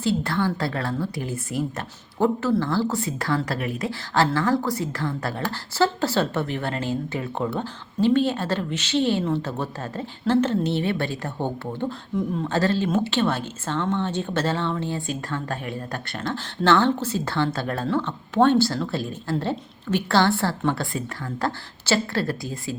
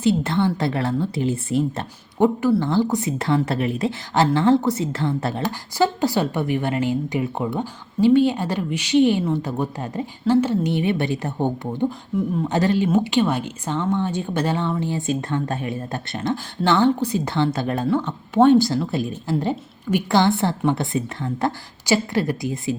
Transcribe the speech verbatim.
ಸಿದ್ಧಾಂತಗಳನ್ನು ತಿಳಿಸಿ ಅಂತ. ಒಟ್ಟು ನಾಲ್ಕು ಸಿದ್ಧಾಂತಗಳಿದೆ. ಆ ನಾಲ್ಕು ಸಿದ್ಧಾಂತಗಳ ಸ್ವಲ್ಪ ಸ್ವಲ್ಪ ವಿವರಣೆಯನ್ನು ತಿಳ್ಕೊಳ್ಳುವ. ನಿಮಗೆ ಅದರ ವಿಷಯ ಏನು ಅಂತ ಗೊತ್ತಾದರೆ ನಂತರ ನೀವೇ ಬರಿತಾ ಹೋಗ್ಬೋದು. ಅದರಲ್ಲಿ ಮುಖ್ಯವಾಗಿ ಸಾಮಾಜಿಕ ಬದಲಾವಣೆಯ ಸಿದ್ಧಾಂತ ಹೇಳಿದ ತಕ್ಷಣ ನಾಲ್ಕು ಸಿದ್ಧಾಂತಗಳನ್ನು ಆ ಪಾಯಿಂಟ್ಸನ್ನು ಕಲಿಯಿರಿ. ಅಂದರೆ ವಿಕಾಸಾತ್ಮಕ ಸಿದ್ಧಾಂತ, ಚಕ್ರಗತಿಯ ಸಿದ್ಧಾಂತ,